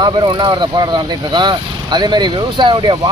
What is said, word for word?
மாபெரும் உண்ணாவிரத போராட்டம் நடத்திட்டு இருக்கோம். அதே மாதிரி விவசாயியுடைய